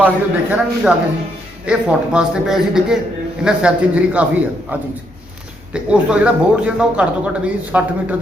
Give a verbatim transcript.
ਪਾਸ ਜੋ ਦੇਖਿਆ ਨਾ ਇਹਨੂੰ ਜਾ ਕੇ ਸੀ ਇਹ ਫੁੱਟਪਾਥ ਤੇ ਪਏ ਸੀ ਡਿੱਗੇ ਇਹਨਾਂ ਸਿਰ 'ਚ ਇੰਜਰੀ ਕਾਫੀ ਆ ਆਹ ਚੀਜ਼ ਤੇ ਉਸ ਤੋਂ ਜਿਹੜਾ ਬੋਰਡ ਸੀ ਉਹ ਘੱਟ ਤੋਂ ਘੱਟ ਵੀ ਸੱਠ ਮੀਟਰ